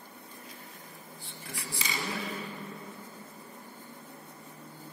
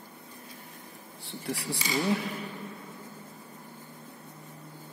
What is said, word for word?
So this is O.